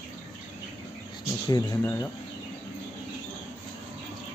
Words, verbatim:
نشيل هنايا.